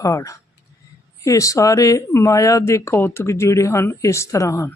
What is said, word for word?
ਹਾੜ। ਇਹ ਸਾਰੇ ਮਾਇਆ ਦੇ ਕੌਤਕ ਜਿਹੜੇ ਹਨ ਇਸ ਤਰ੍ਹਾਂ ਹਨ।